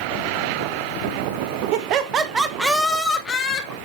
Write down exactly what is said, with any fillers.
(no speech)